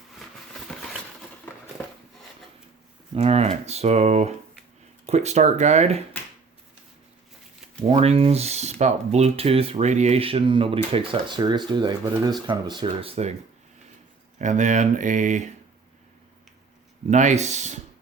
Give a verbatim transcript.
All right, so quick start guide. Warnings about Bluetooth radiation. Nobody takes that serious, do they? But it is kind of a serious thing. And then a nice